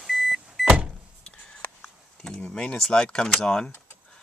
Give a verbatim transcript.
The maintenance light comes on.